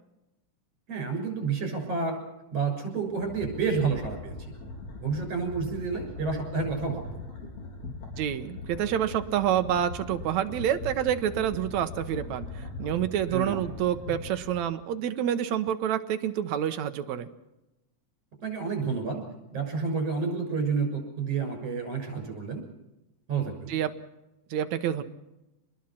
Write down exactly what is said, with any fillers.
হ্যাঁ, আমি কিন্তু বিশেষ অফার বা ছোট উপহার দিয়ে বেশ ভালো সাড়া পেয়েছি। ভবিষ্যতে এমন পরিস্থিতি এলে সেবা সপ্তাহের কথাও ভাববো। জি, ক্রেতা সেবা সপ্তাহ বা ছোট উপহার দিলে দেখা যায় ক্রেতারা দ্রুত আস্থা ফিরে পান। নিয়মিত এ হুম, ধরনের উদ্যোগ ব্যবসার সুনাম ও দীর্ঘমেয়াদী সম্পর্ক রাখতে কিন্তু ভালোই সাহায্য করে। আপনাকে অনেক ধন্যবাদ। ব্যবসা সম্পর্কে অনেকগুলো প্রয়োজনীয় তথ্য দিয়ে আমাকে অনেক সাহায্য করলেন। ভালো থাকবেন। জি, আপ জি আপনাকেও ধন্যবাদ।